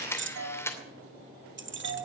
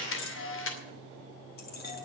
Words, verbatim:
(no speech)